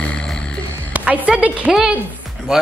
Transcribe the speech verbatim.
I said the kids.